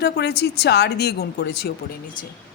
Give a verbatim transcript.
করেছি চার দিয়ে গুণ করেছি ওপরে নিচে।